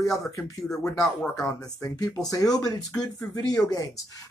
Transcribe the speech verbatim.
Every other computer would not work on this thing. People say, oh, but it's good for video games.